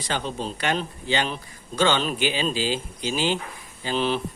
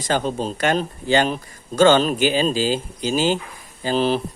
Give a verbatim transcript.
bisa hubungkan yang ground G N D ini yang